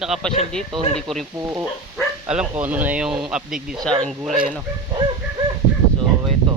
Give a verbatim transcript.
nakapasyal dito, hindi ko rin po alam kung ano na yung update dito sa aking gulay, ano. So ito,